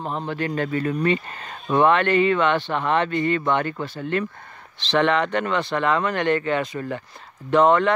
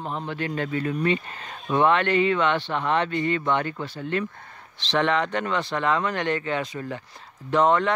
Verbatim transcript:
मुहम्मदिन नबील उम्मी वालिही व सहाबिही बारिक वसल्लिम सलातन व सलामन अलैका या रसूलल्लाह। दौलत